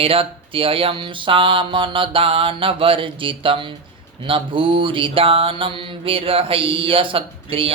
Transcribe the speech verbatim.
निरत्ययं सामनदानवर्जितं न भूरिदानं विरहय्य सत्क्रियम्।